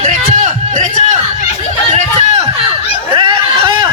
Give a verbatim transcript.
Diretso! Diretso! Diretso!